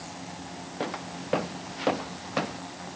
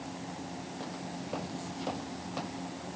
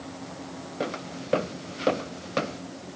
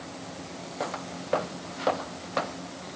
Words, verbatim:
(no speech)